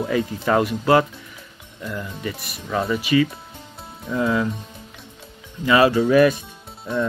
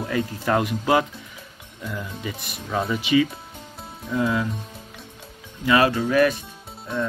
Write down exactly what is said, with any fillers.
eighty thousand baht. Uh, that's rather cheap. Um, now the rest, uh,